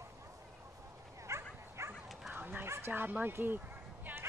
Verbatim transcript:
Oh, nice job, monkey.